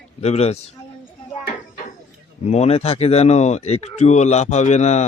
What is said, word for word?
দেবরাজ মনে থাকে যেন একটুও লাফাবে না।